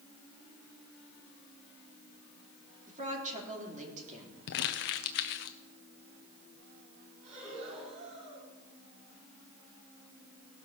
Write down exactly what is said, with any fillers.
The frog chuckled and leaped again.